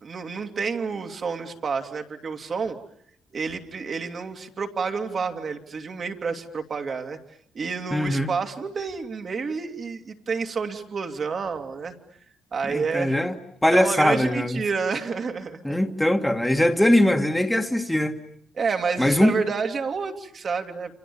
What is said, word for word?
Não, não tem o som no espaço, né? Porque o som, ele, pre- ele não se propaga no vácuo, né? Ele precisa de um meio para se propagar, né? E no Uhum. espaço não tem um meio e, e- e tem som de explosão, né? Aí Então é, já é é uma palhaçada grande já, né? mentira, né? Então, cara, aí já desanima, você nem quer assistir, né? É, mas Mas isso na um, verdade é outros que sabe, né?